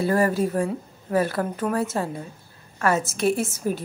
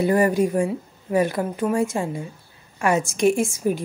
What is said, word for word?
Hello everyone, welcome to my channel. आज के इस वीडियो